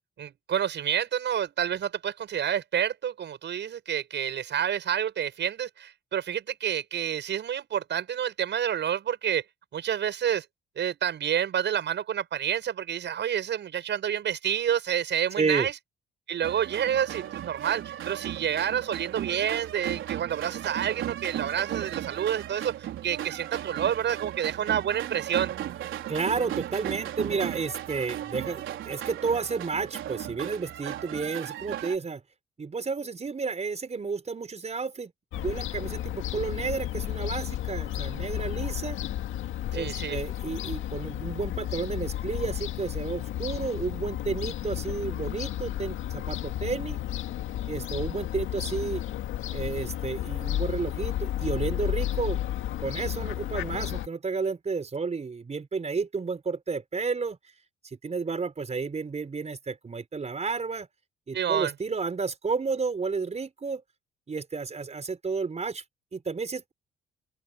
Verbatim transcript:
Mm, conocimiento, ¿no? Tal vez no te puedes considerar experto, como tú dices, que que le sabes algo, te defiendes, pero fíjate que que sí es muy importante, ¿no? El tema del olor, porque muchas veces, eh, también va de la mano con apariencia, porque dices: "Oye, ese muchacho anda bien vestido, se se ve muy Sí. nice", y luego llegas y, pues, normal. Pero si llegaras oliendo bien, de que cuando abrazas a alguien, ¿no? Que lo abrazas y lo saludas y todo eso, que que sienta tu olor, ¿verdad? Como que deja una buena impresión. Claro, totalmente. Mira, este, deja es que todo hace match, pues, si vienes vestidito bien, así como te digo, o sea, y puede ser algo sencillo, mira, ese que me gusta mucho ese outfit, de una camisa tipo polo negra, que es una básica, o sea, negra lisa, Sí, sí. este, y y con un buen pantalón de mezclilla, así que se vea oscuro, un buen tenito así bonito, ten zapato tenis, este, un buen tenito así, eh, este, y un buen relojito, y oliendo rico, con eso no ocupas más, aunque no traigas lente de sol y bien peinadito, un buen corte de pelo. Si tienes barba, pues ahí bien bien bien, este, acomodita la barba y todo el Simón. estilo, andas cómodo, hueles rico y, este, hace hace hace todo el match. Y también si es